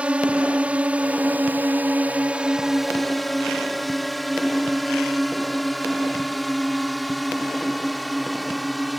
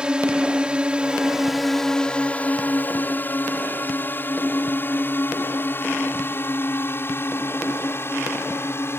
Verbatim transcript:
(no speech)